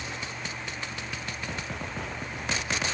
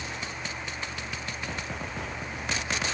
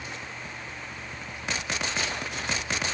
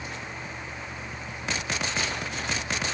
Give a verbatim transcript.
(no speech)